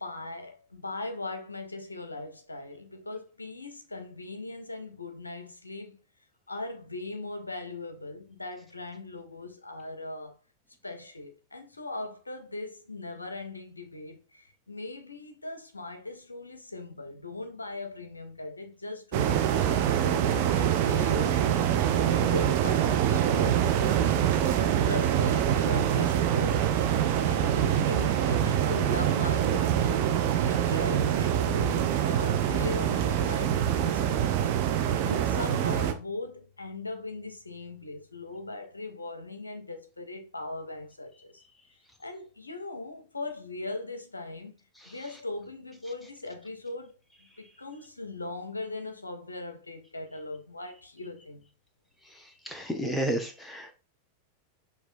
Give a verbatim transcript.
buy buy what matches your lifestyle, because peace, convenience, and good night sleep are way more valuable that brand logos are uh, special. And so after this never ending debate, maybe the smartest rule is simple: don't buy a premium gadget just to feel comfortable. Don't buy a premium gadget just to feel comfortable. And both end up in the same place: low battery warning and desperate power bank searches. And you know, for real this time, we are stopping before this episode becomes longer than a software update catalog. What do you think? Yes,